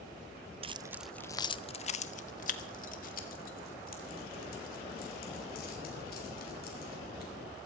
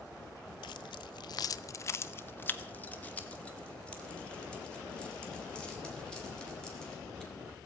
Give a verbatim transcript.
(no speech)